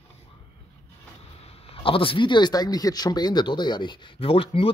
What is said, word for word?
Aber das Video ist eigentlich jetzt schon beendet, oder Erich? Wir wollten nur